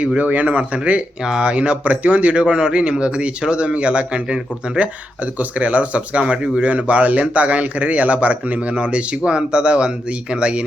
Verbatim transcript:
ಈ ವಿಡಿಯೋ ಏನು ಮಾಡ್ತಾನೆ ರೀ. ಇನ್ನು ಪ್ರತಿಯೊಂದು ವಿಡಿಯೋಗಳು ನೋಡಿರಿ ನಿಮ್ಗೆ ಅಗದಿ ಚಲೋದು ನಿಮಗೆ ಎಲ್ಲ ಕಂಟೆಂಟ್ ಕೊಡ್ತಾನೆ ರೀ. ಅದಕ್ಕೋಸ್ಕರ ಎಲ್ಲರೂ ಸಬ್ಸ್ಕ್ರೈಬ್ ಮಾಡಿರಿ. ವಿಡಿಯೋನ ಭಾಳ ಲೆಂತ್ ಆಗಂಗಿಲ್ಲ ಖರೀ ಎಲ್ಲ ಬರಕ್ಕೆ ನಿಮಗೆ ನಾಲೆಜ್ ಸಿಗೋ ಅಂಥದ್ದು ಒಂದು ಈ ಕನ್ನದಾಗ